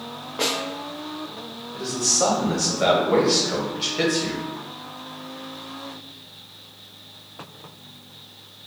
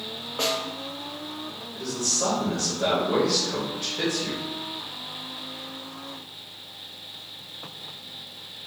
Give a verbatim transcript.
It is the suddenness of that waistcoat which hits you.